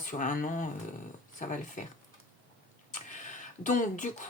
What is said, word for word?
sur un an, euh, ça va le faire. Donc du coup,